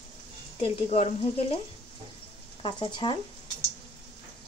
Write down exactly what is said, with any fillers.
তেলটি গরম হয়ে গেলে কাঁচা ঝাল